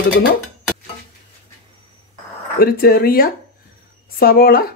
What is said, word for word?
കൊടുക്കുന്നു. ഒരു ചെറിയ സവോള